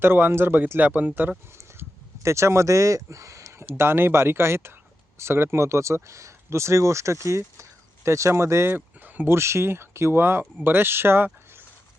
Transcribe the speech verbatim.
इतर वाण जर बघितले आपण तर त्याच्यामध्ये दाणे बारीक आहेत सगळ्यात महत्त्वाचं. दुसरी गोष्ट की त्याच्यामध्ये बुरशी किंवा बऱ्याचशा